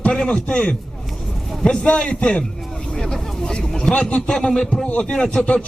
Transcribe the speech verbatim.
перемогти. Ви знаєте, два дні тому ми одинадцятого